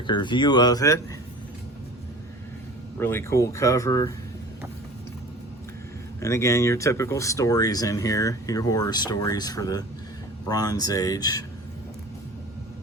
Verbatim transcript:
View of it. Really cool cover. And again, your typical stories in here, your horror stories for the Bronze Age.